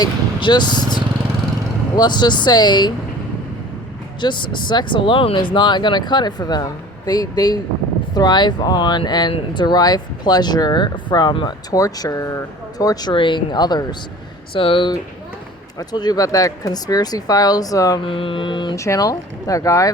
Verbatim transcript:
Like, just, let's just say, just sex alone is not gonna cut it for them. They, they thrive on and derive pleasure from torture, torturing others. So, I told you about that Conspiracy Files um, channel, that guy